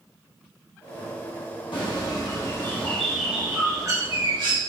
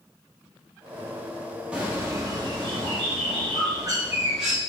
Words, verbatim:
(no speech)